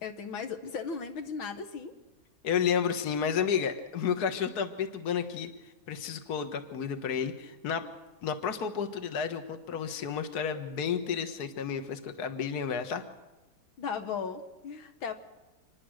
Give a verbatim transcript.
Eu tenho mais. Você não lembra de nada assim? Eu lembro sim, mas amiga, o meu cachorro tá me perturbando aqui. Preciso colocar comida pra ele. Na, na próxima oportunidade eu conto pra você uma história bem interessante da minha infância que eu acabei de lembrar, tá? Tá bom. Até a